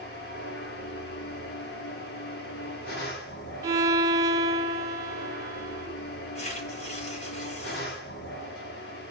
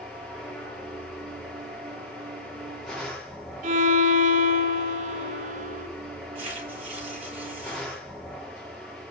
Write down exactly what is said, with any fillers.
(no speech)